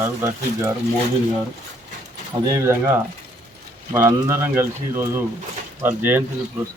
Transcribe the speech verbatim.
రషీద్ గారు, మోబిన్ గారు, అదేవిధంగా మనందరం కలిసి ఈరోజు వారి జయంతిని పురస్కరించుకొని